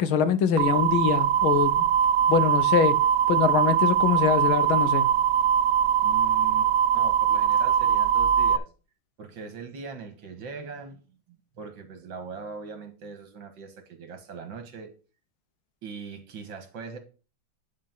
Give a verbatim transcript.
que solamente sería un día o, bueno, no sé, pues normalmente eso cómo se hace, la verdad no sé. Mm, no, por lo general serían dos días, porque es el día en el que llegan, porque pues la boda obviamente eso es una fiesta que llega hasta la noche y quizás puede ser